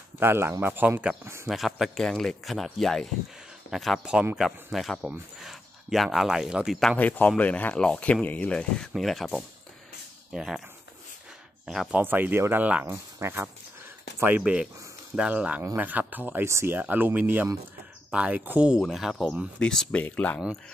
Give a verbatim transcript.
ด้านหลังมาพร้อมกับนะครับตะแกรงเหล็กขนาดใหญ่นะครับพร้อมกับนะครับผมยางอะไหล่เราติดตั้งให้พร้อมเลยนะฮะหล่อเข้มอย่างนี้เลยนี่นะครับผมเนี่ยฮะนะครับพร้อมไฟเลี้ยวด้านหลังนะครับไฟเบรกด้านหลังนะครับท่อไอเสียอลูมิเนียมปลายคู่นะครับผมดิสเบรกหลัง